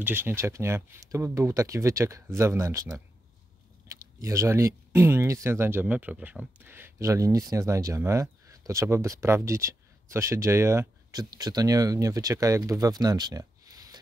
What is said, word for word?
gdzieś nie cieknie, to by był taki wyciek zewnętrzny. Jeżeli nic nie znajdziemy, przepraszam, jeżeli nic nie znajdziemy, to trzeba by sprawdzić, co się dzieje, czy, czy to nie, nie wycieka jakby wewnętrznie.